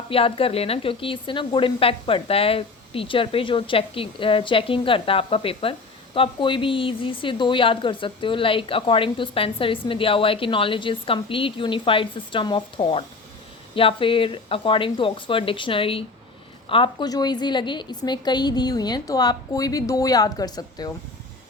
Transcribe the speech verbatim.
आप याद कर लेना, क्योंकि इससे ना गुड इम्पैक्ट पड़ता है टीचर पे जो चेकिंग चेकिंग करता है आपका पेपर। तो आप कोई भी इजी से दो याद कर सकते हो। लाइक अकॉर्डिंग टू स्पेंसर इसमें दिया हुआ है कि knowledge is complete unified system of thought, या फिर अकॉर्डिंग टू ऑक्सफोर्ड डिक्शनरी। आपको जो इजी लगे, इसमें कई दी हुई हैं तो आप कोई भी दो याद कर सकते हो।